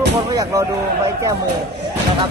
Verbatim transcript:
ทุกคนก็อยากรอดูไฟแก้มือนะครับ